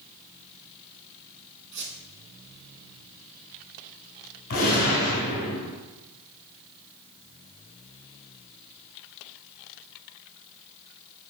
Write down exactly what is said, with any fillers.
(no speech)